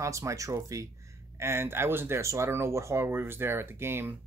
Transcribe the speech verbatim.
counts my trophy. And I wasn't there, so I don't know what hardware was there at the game.